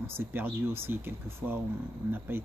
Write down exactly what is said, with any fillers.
on s'est perdu aussi, quelquefois on n'a pas été